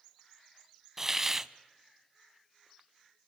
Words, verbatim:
(no speech)